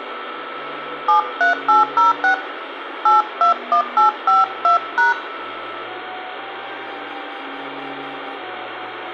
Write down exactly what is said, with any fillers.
(no speech)